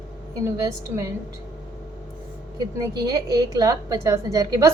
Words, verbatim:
Investment कितने की है? एक लाख पचास हज़ार की। बस